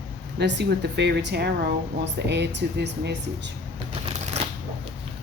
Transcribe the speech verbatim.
Let's see what the Fairy Tarot wants to add to this message.